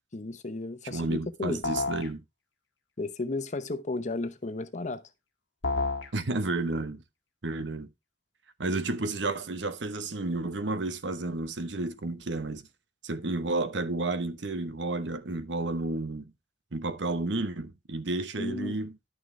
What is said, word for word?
E isso aí Tinha um amigo facilita que tudo. fazia isso daí. Daí você mesmo faz seu pão de alho, fica bem mais barato. É verdade, verdade. Mas eu, tipo, você já, fe- já fez assim, eu vi uma vez fazendo, não sei direito como que é, mas você enrola, pega o alho inteiro, enrola, enrola num, num papel alumínio e deixa Hum, ele.